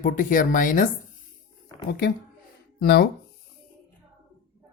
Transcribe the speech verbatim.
put here minus. Okay, now